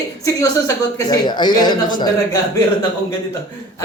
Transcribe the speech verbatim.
Seryoso sagot kasi yeah, yeah. I, meron I akong dalaga, meron akong ganito.